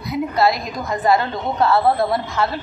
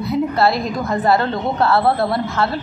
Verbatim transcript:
विभिन्न कार्य हेतु हजारों लोगों का आवागमन भाविल